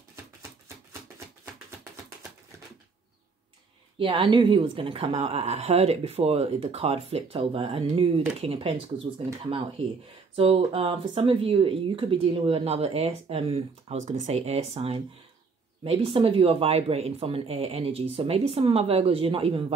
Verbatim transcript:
Yeah, I knew he was going to come out. I heard it before the card flipped over. I knew the King of Pentacles was going to come out here. So uh, for some of you, you could be dealing with another air, um, I was going to say air sign. Maybe some of you are vibrating from an air energy. So maybe some of my Virgos, you're not even